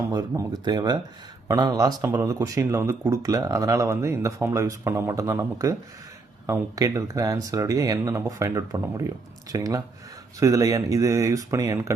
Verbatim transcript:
Number நமக்கு தேவை. ஆனால் லாஸ்ட் நம்பர் வந்து கொஷினில் வந்து கொடுக்கல. அதனால் வந்து இந்த ஃபார்முலா யூஸ் பண்ணால் மட்டும்தான் நமக்கு அவங்க கேட்டிருக்கிற ஆன்சருடைய எண்ணை நம்ம ஃபைண்ட் அவுட் பண்ண முடியும். சரிங்களா? ஸோ இதில் என் இது யூஸ் பண்ணி என்